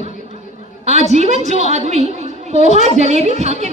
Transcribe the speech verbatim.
आजीवन जो आदमी पोहा जलेबी खा के